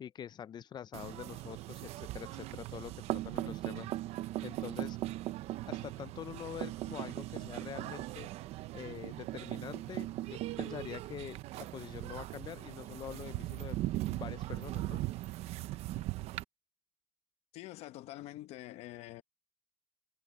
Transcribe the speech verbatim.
y que están disfrazados de nosotros, etcétera, etcétera, todo lo que tratan en los temas. Entonces, hasta tanto uno no ver como algo que sea realmente eh, determinante, yo pensaría que la posición no va a cambiar, y no solo hablo de mí, sino de varias personas, ¿no? Sí, o sea, totalmente. Eh,